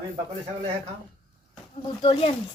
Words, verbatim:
আমি বাকলি ছাগলে হে খাওঁ বুটলি আনিছে